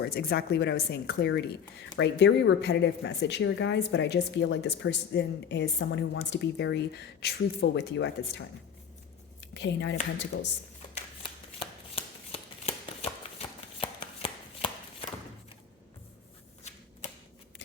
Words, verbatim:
It's exactly what I was saying, clarity, right? Very repetitive message here, guys, but I just feel like this person is someone who wants to be very truthful with you at this time. Okay, Nine of Pentacles.